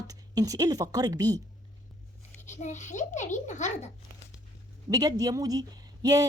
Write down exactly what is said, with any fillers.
انت ايه اللي فكرك بيه؟ احنا حلمنا بيه النهارده. بجد يا مودي؟ يا